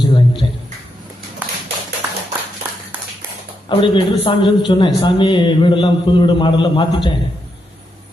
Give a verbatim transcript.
வாங்கிட்டேன். அப்படி போயிட்டு சாமி வந்து சொன்னேன், சாமி வீடெல்லாம் புது வீடு மாடெல்லாம் மாற்றிட்டேன்,